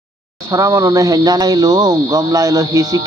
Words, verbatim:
Saramano ne henda nailo gomla ilo hisi